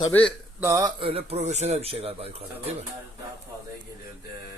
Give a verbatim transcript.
Tabii daha öyle profesyonel bir şey galiba yukarıda, değil mi? Onlar daha pahalıya geliyordu.